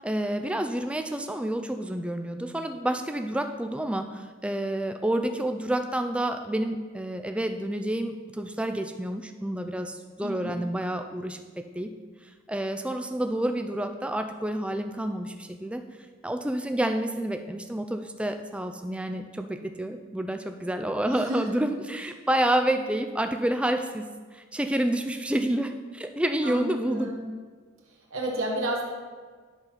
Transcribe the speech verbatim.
Eee, biraz yürümeye çalıştım ama yol çok uzun görünüyordu. Sonra başka bir durak buldum ama, eee, oradaki o duraktan da benim, eee, eve döneceğim otobüsler geçmiyormuş. Bunu da biraz Hı zor hı. öğrendim, bayağı uğraşıp bekleyip. Eee, sonrasında doğru bir durakta artık böyle hâlim kalmamış bir şekilde, ya, otobüsün gelmesini beklemiştim. Otobüs de sağ olsun, yani, çok bekletiyor. Burada çok güzel o o durum. Bayağı bekleyip artık böyle hâlsiz, şekerim düşmüş bir şekilde evin yolunu buldum. Anladım. Evet ya, biraz